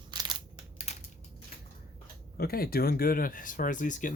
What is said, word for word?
Okay, doing good as far as at least getting